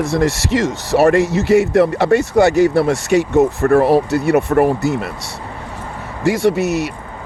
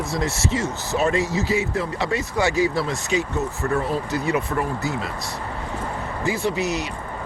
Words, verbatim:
as an excuse, or they you gave them basically I gave them a scapegoat for their own, you know, for their own demons. These will be